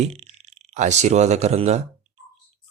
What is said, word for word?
ఆశీర్వాదకరంగా